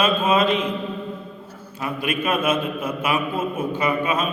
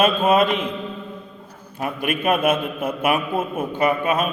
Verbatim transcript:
ਖੁਆਰੀ ਹਾਂ ਤਰੀਕਾ ਦੱਸ ਦਿੱਤਾ ਤਾਂ ਕੋ ਧੋਖਾ ਕਹਾ